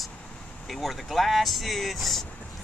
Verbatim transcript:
They wore the glasses.